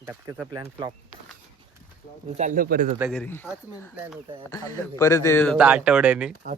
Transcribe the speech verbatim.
डबक्याचा plan flop. मी चाललो परत होता घरी. हाच मेन प्लॅन होता परत येत होता आठवड्याने.